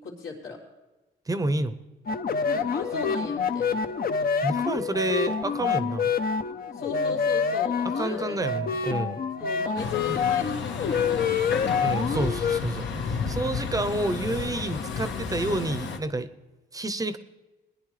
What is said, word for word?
こっちやったら。でもいいの？あ、そうなんやって。日本それあかんもんな。そうそうそうそう。あかん考えやもん。うん。そう、めちゃめちゃマイナスそう。そうそうそうそう。その時間を有意義に使ってたようになんか必死に